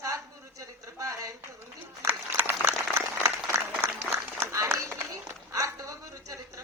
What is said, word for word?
सात गुरुचरित्र पारायण करून घेतली आणि ही आठवं गुरुचरित्र